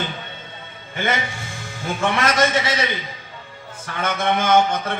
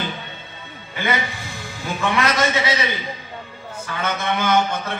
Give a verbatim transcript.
ହେଲେ ମୁଁ ପ୍ରମାଣ କରି ଦେଖାଇଦେବି ଶାଳ ଗ୍ରାମ ପତ୍ର